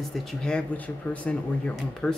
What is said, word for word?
that you have with your person or your own person.